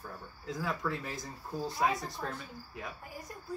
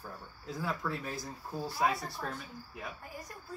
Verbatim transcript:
forever. Isn't that pretty amazing? Cool science experiment. Yep. Is it